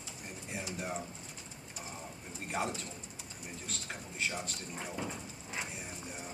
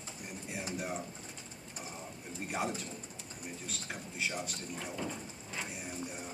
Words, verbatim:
and, and, uh, uh, and we got it to him. I mean, just a couple of shots didn't go.